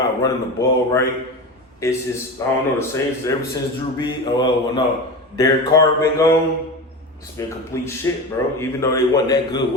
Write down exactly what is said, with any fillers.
not running the ball right. It's just, I don't know, the Saints, ever since Drew Brees, oh, well, no, Derek Carr been gone, it's been complete shit, bro. Even though they wasn't that good.